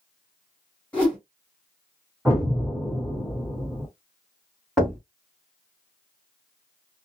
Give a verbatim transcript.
(no speech)